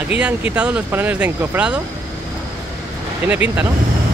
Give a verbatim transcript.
Aquí ya han quitado los paneles de encofrado. Tiene pinta, ¿no?